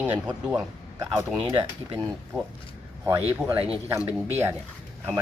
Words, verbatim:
เงินพดด้วงก็เอาตรงนี้ด้วยที่เป็นพวกหอยพวกอะไรเนี่ยที่ทำเป็นเบี้ยเนี่ยเอามา